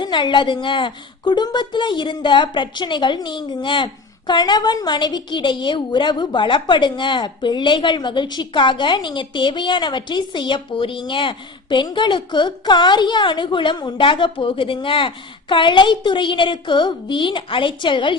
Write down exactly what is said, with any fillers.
நல்லதுங்க. குடும்பத்துல இருந்த பிரச்சனைகள் நீங்குங்க. கணவன் மனைவிக்கு இடையே உறவு பலப்படுங்க. பிள்ளைகள் மகிழ்ச்சிக்காக நீங்க தேவையானவற்றை செய்ய போறீங்க. பெண்களுக்கு காரிய அனுகூலம் உண்டாக போகுதுங்க. கலைத்துறையினருக்கு வீண் அலைச்சல்கள்